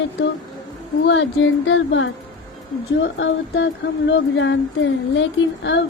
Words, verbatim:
तो हुआ जेंटल बात जो अब तक हम लोग जानते हैं, लेकिन अब